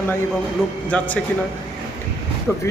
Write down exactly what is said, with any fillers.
এবং লোক যাচ্ছে কিনা তো